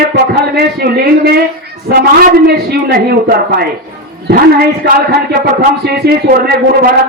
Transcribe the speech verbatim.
पखल में, शिवलिंग में, समाज में शिव नहीं उतर पाए। धन है इस कालखंड के प्रथम शिव श्री स्वर्णीय गुरु भरत